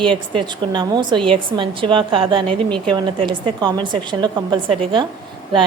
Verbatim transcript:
ఈ ఎగ్స్ తెచ్చుకున్నాము. సో ఈ ఎగ్స్ మంచివా కాదా అనేది మీకు ఏమైనా తెలిస్తే కామెంట్ సెక్షన్లో కంపల్సరీగా